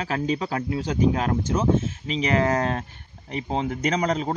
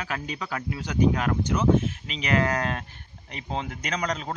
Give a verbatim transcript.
கண்டிப்பாக கண்டினியூஸாக திங்க ஆரம்பிச்சிடும். நீங்கள் இப்போ இந்த தினமலரில் கூட